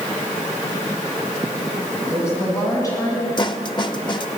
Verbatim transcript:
There's a large